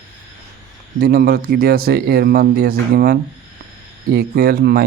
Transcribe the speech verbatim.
দুই নম্বরত কি দিয়া আছে এর মান দিয়া আছে কিমান ইকুয়াল